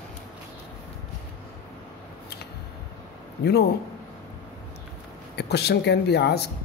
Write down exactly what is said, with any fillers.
You know, a question can be asked,